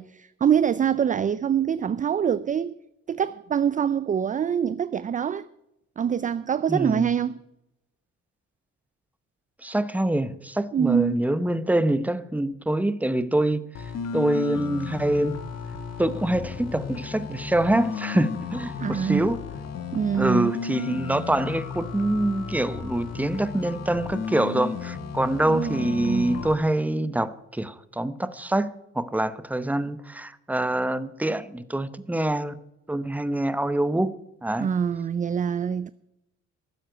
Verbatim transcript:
Không hiểu tại sao tôi lại không cái thẩm thấu được cái cái cách văn phong của những tác giả đó. Ông thì sao? Có có sách nào hay hay không? Sách hay à? Sách ừ. mà nhớ nguyên tên thì chắc tôi ít, tại vì tôi tôi hay tôi cũng hay thích đọc những sách về self-help một à. xíu. Ừ. ừ thì nó toàn những cái cuốn kiểu nổi tiếng đắc nhân tâm các kiểu rồi. Còn đâu thì tôi hay đọc kiểu tóm tắt sách, hoặc là có thời gian uh, tiện thì tôi thích nghe, tôi hay nghe audiobook. Đấy. À, vậy là